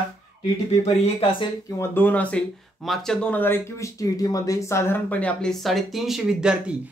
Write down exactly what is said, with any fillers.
TET paper एक असेल किंवा दोन असेल, मागच्या दोन हजार एकवीस टीईटी मध्ये साधारणपणे आपले साडेतीनशे विद्यार्थी